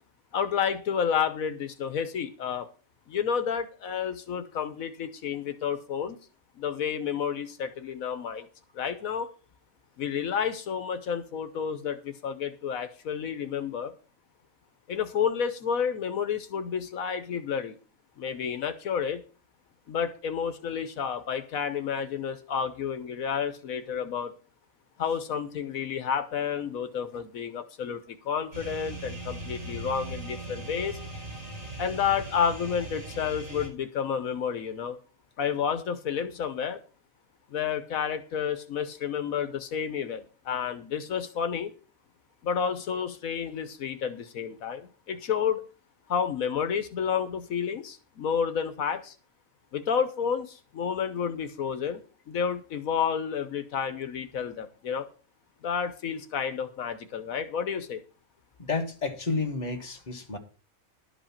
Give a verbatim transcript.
I would like to elaborate this now. Hey, see, uh, you know that else would completely change without phones? The way memories settle in our minds. Right now, we rely so much on photos that we forget to actually remember. In a phoneless world, memories would be slightly blurry, maybe inaccurate, but emotionally sharp. I can imagine us arguing years later about how something really happened, both of us being absolutely confident and completely wrong in different ways, and that argument itself would become a memory, you know. I watched a film somewhere where characters misremember the same event, and this was funny but also strangely sweet at the same time. It showed how memories belong to feelings more than facts. Without phones, moment would be frozen. They would evolve every time you retell them, you know. That feels kind of magical, right? What do you say? That actually makes me smile.